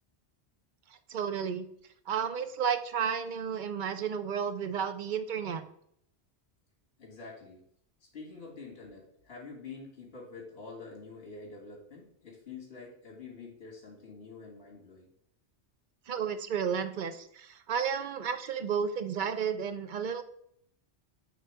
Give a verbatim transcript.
Totally. Um, it's like trying to imagine a world without the internet. Exactly. Speaking of the internet, have you been keep up with all the new A I development? It feels like every week there's something new and mind-blowing. Oh, it's relentless. I am actually both excited and a little